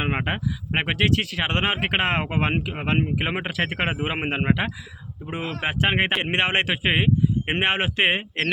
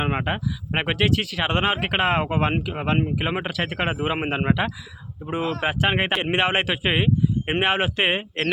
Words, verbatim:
అనమాట. మనకు వచ్చేసి శరదనగర్కి ఇక్కడ ఒక వన్ వన్ కిలోమీటర్స్ అయితే ఇక్కడ దూరం ఉందన్నమాట. ఇప్పుడు ప్రస్తుతానికి అయితే ఎనిమిది ఆవులు అయితే వచ్చాయి. ఎనిమిది ఆవులు వస్తే ఎన్ని